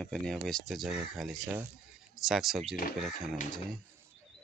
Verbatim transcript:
पनि अब यस्तो जग्गा खाली छ, सागसब्जी रोपेर खानुहुन्छ है।